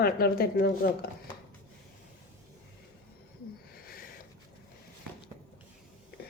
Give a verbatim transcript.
Partner തരുന്നത് നമുക്ക് നോക്കാം.